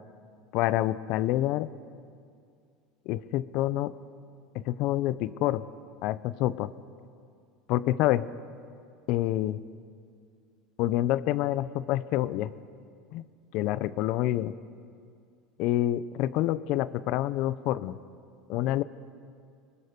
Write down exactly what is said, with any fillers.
para buscarle dar ese tono, ese sabor de picor a esa sopa. Porque, ¿sabes? Eh, volviendo al tema de la sopa de cebolla, que la recuerdo muy bien, eh, recuerdo que la preparaban de dos formas. Una